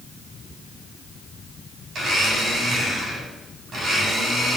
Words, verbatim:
(no speech)